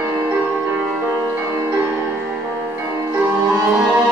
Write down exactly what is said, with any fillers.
(no speech)